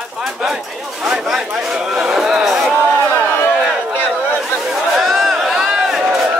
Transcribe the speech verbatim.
ไปไปไปไป